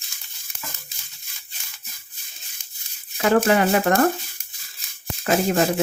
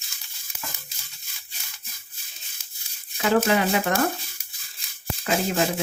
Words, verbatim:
கருவேப்பிலை நல்லா இப்போ தான் கருகி வருது.